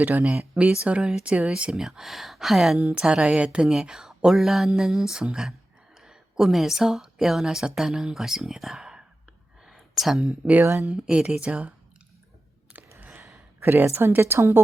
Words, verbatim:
주련에 미소를 지으시며 하얀 자라의 등에 올라앉는 순간 꿈에서 깨어나셨다는 것입니다. 참 묘한 일이죠. 그래 선제 청복